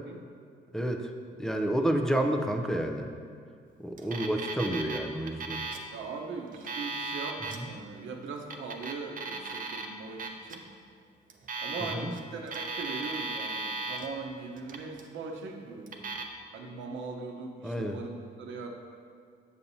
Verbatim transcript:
Evet. Yani o da bir canlı kanka yani. O, o vakit alıyor yani o yüzden. Ya abi işte şey yapmasın. Ya biraz pahalıya satılmalı için. Ama hani cidden emek de veriyoruz yani. Tamamen gelirine istifa çekmiyoruz. Hani mama alıyorduk. Aynen.